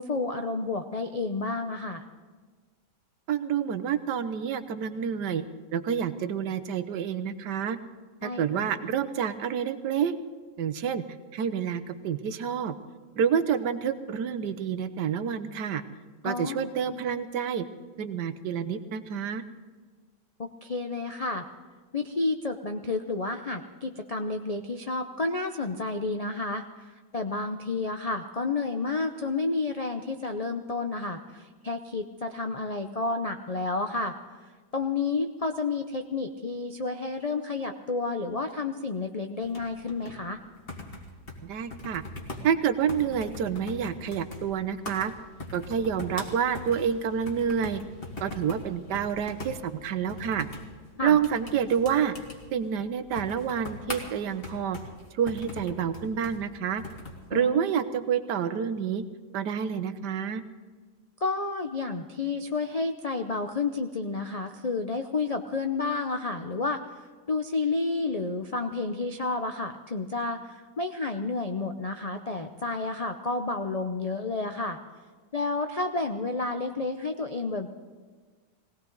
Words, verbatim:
ฟูอารมณ์บวกได้เองบ้างอะค่ะ ฟังดูเหมือนว่าตอนนี้อะกำลังเหนื่อยแล้วก็อยากจะดูแลใจตัวเองนะคะถ้าใช่เกิดว่าค่ะเริ่มจากอะไรเล็กๆอย่างเช่นให้เวลากับสิ่งที่ชอบหรือว่าจดบันทึกเรื่องดีๆในแต่ละวันค่ะก็อ๋อจะช่วยเติมพลังใจขึ้นมาทีละนิดนะคะ โอเคเลยค่ะวิธีจดบันทึกหรือว่าหัดกิจกรรมเล็กๆที่ชอบก็น่าสนใจดีนะคะแต่บางทีอะค่ะก็เหนื่อยมากจนไม่มีแรงที่จะเริ่มต้นนะคะแค่คิดจะทำอะไรก็หนักแล้วอะค่ะตรงนี้พอจะมีเทคนิคที่ช่วยให้เริ่มขยับตัวหรือว่าทำสิ่งเล็กๆได้ง่ายขึ้นไหมคะได้ค่ะ ถ้าเกิดว่าเหนื่อยจนไม่อยากขยับตัวนะคะ ก็แค่ยอมรับว่าตัวเองกำลังเหนื่อย ก็ถือว่าเป็นก้าวแรกที่สำคัญแล้วค่ะ ลองค่ะสังเกตดูว่าสิ่งไหนในแต่ละวันที่จะยังพอช่วยให้ใจเบาขึ้นบ้างนะคะ หรือว่าอยากจะคุยต่อเรื่องนี้ก็ได้เลยนะคะ ก็อย่างที่ช่วยให้ใจเบาขึ้นจริงๆนะคะคือได้คุยกับเพื่อนบ้างอะค่ะหรือว่าดูซีรีส์หรือฟังเพลงที่ชอบอะค่ะถึงจะไม่หายเหนื่อยหมดนะคะแต่ใจอะค่ะก็เบาลงเยอะเลยอะค่ะแล้วถ้าแบ่งเวลาเล็กๆให้ตัวเองแบบ